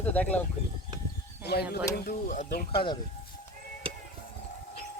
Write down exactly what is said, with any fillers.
দেখলাম কিন্তু দম খাওয়া যাবে।